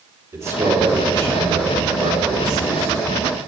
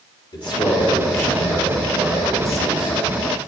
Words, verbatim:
Its soil is shallow and partly silt.